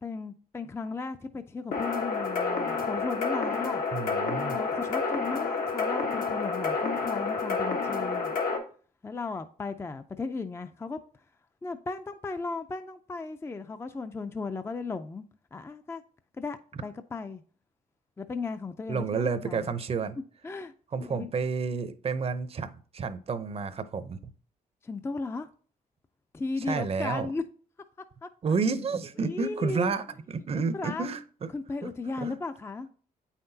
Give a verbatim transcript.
เป็นเป็นครั้งแรกที่ไปเที่ยวกับเพื่อนเลยเขาชวนที่ร้านค่ะเขาชอบกินมากเขาเป็นคนหลงไหลคลั่งไคล้ในความเป็นจีนแล้วเราอ่ะไปแต่ประเทศอื่นไงเขาก็เนี่ยแป้งต้องไปลองแป้งต้องไปสิเขาก็ชวนชวนชวนแล้วก็เลยหลงอ่ะก็ก็ได้ไปก็ไปแล้วเป็นไงของตัวเองหลงแล้วเลยไปกับคำเชิญของผมไปไปเมืองฉันฉันตงมาครับผมฉันโตเหรอทีเดีใช่ยวแล้กัวนอุ้ยคุณพระคุณพระคุณไปอุทยานหรือเปล่าคะ